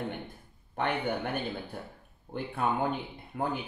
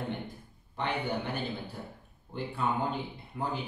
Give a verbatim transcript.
By the management, we can monitor